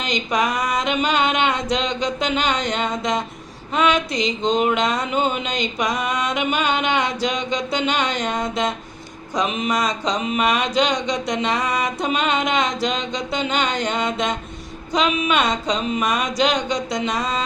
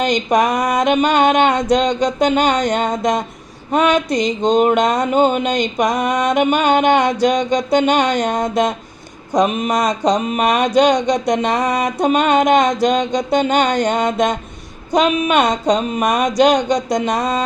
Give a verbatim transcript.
પાર મારા જગતના યાદા હાથી ઘોડાનો નહીં પાર મારા જગતના યાદા ખમ્મા ખમ્મા જગતનાથ મારા જગતના યાદા ખમ્મા ખમ્મા જગતનાથ